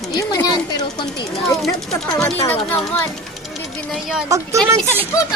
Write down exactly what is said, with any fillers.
Yung man yan, pero konti lang. Nagkatawa-tawa ka. Naman. Hindi na yan. Pag tuman sa likod.